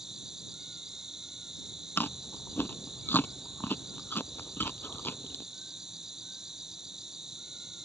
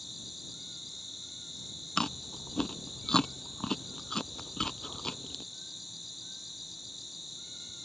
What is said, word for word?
(no speech)